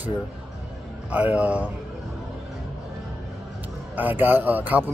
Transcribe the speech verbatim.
Here, I uh, I got a compliment.